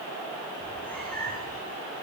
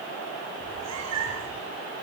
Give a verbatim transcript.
(no speech)